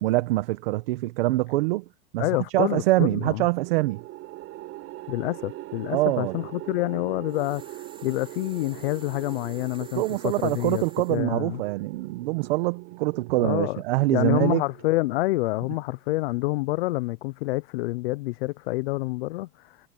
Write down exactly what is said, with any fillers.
ملاكمه، في الكاراتيه، في الكلام ده كله، بس ايوه، في محدش يعرف كله في اسامي، كله محدش يعرف اسامي. للاسف للاسف اه عشان خاطر يعني هو بيبقى بيبقى فيه انحياز لحاجه معينه مثلا ضوء في مسلط الفتره على كرة ديت القدم بتاع. معروفة، يعني ضوء مسلط كرة القدم يا اه باشا، أهلي يعني هم زمالك. حرفيا، ايوه هم حرفيا عندهم بره لما يكون في لعيب في الاولمبياد بيشارك في اي دوله من بره،